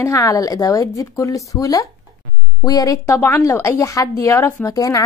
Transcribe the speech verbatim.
على الادوات دي بكل سهولة. ويا ريت طبعا لو اي حد يعرف مكان